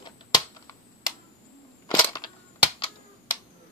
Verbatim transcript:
(no speech)